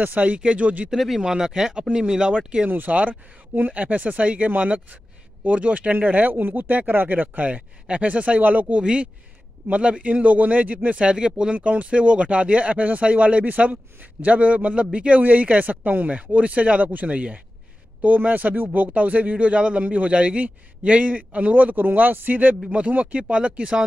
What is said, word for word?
F S S I के जो जितने भी मानक हैं अपनी मिलावट के अनुसार उन एफ एस एस आई के मानक और जो स्टैंडर्ड है उनको तय करा के रखा है। एफ एस एस आई वालों को भी मतलब इन लोगों ने जितने शहद के पोलन काउंट से वो घटा दिया। एफ एस एस आई वाले भी सब जब मतलब बिके हुए ही कह सकता हूँ मैं, और इससे ज़्यादा कुछ नहीं है। तो मैं सभी उपभोक्ताओं से, वीडियो ज़्यादा लंबी हो जाएगी, यही अनुरोध करूँगा, सीधे मधुमक्खी पालक किसान